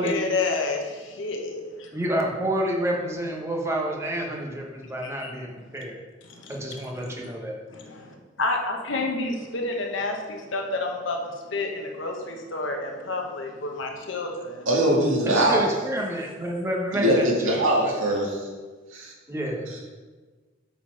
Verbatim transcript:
You are poorly representing Wolf Hours and Honey Drippers by not being prepared. I just want to let you know that. I, I can't be spitting the nasty stuff that I'm about to spit in the grocery store in public with my children. Oh, this is an experiment. But, but, but, yeah, it's your house first. Yeah.